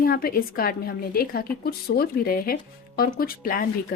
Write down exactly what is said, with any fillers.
यहाँ पे इस कार्ड में हमने देखा कि कुछ सोच भी रहे हैं और कुछ प्लान भी कर